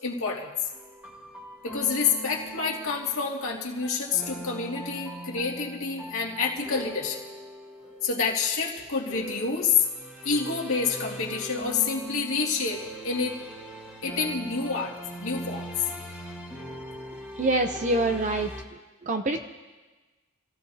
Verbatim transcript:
importance. Because respect might come from contributions to community, creativity, and ethical leadership. So that shift could reduce ego-based competition or simply reshape in it, it in new arts, new forms. Yes, you are right. Competition